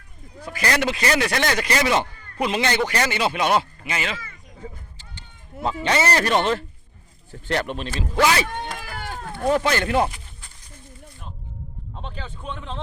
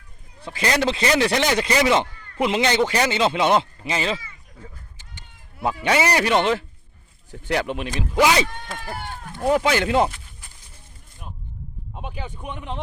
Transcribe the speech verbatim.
สักแขนเดี๋ยวมาแขนเดี๋ยวใช้แร่สักแขนพี่น้องพูดมึงไงกูแขนอีน้องพี่น้องเนาะไงเนาะหมักไงพี่น้องเลยแซ่บๆลงมือนี่พี่ว้ายโอ้ไปเลยพี่น้องเอามาแก้วสิควงนะพี่น้อง